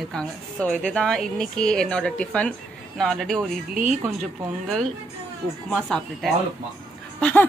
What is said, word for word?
இருக்காங்க. ஸோ இதுதான் இன்னைக்கு என்னோட டிஃபன். நான் ஆல்ரெடி ஒரு இட்லி, கொஞ்சம் பொங்கல், உப்புமா சாப்பிட்டுட்டேன்.